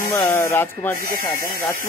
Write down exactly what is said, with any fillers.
हम राजकुमार जी के साथ हैं। राजकुमार